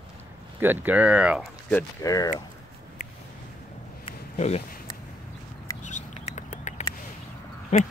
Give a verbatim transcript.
Good girl. Good girl. Okay.